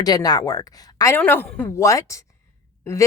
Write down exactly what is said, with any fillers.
did not work. I don't know what this